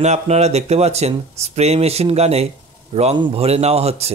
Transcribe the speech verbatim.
আপনারা দেখতে পাচ্ছেন স্প্রে মেশিন গানে রং ভরে নেওয়া হচ্ছে।